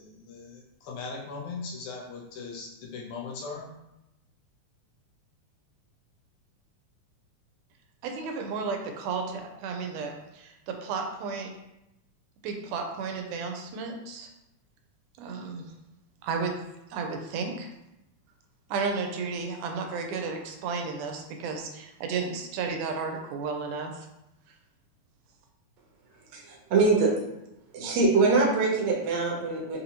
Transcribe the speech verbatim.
the climatic moments? Is that what is, the big moments are? I think of it more like the call to, I mean, the, the plot point, big plot point advancements. Um, I would, I would think. I don't know, Judy, I'm not very good at explaining this because I didn't study that article well enough. I mean, the, see, we're not breaking it down.